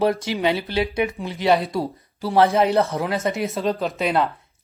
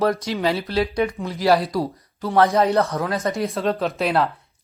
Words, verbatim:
बरची manipulated मुलगी आहे तू तू माझ्या आईला हरवण्यासाठी हे सगळं करते ना.